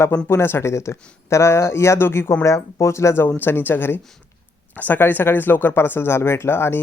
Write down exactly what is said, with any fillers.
आपण पुण्यासाठी देतोय. तर या दोघी कोंबड्या पोहोचल्या जाऊन सनीच्या घरी. सकाळी सकाळीच लवकर पार्सल झालं भेटलं आणि